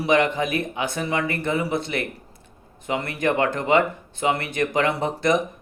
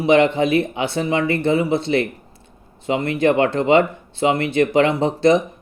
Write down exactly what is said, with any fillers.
दिगंबराखाली आसन मांडी घालून बसले. स्वामींच्या पाठोपाठ स्वामींचे परमभक्त